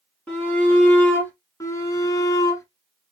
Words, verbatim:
(no speech)